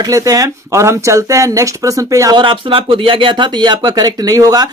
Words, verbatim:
लेते हैं और हम चलते हैं नेक्स्ट प्रश्न पे। और ऑप्शन आपको दिया गया था तो ये आपका करेक्ट नहीं होगा।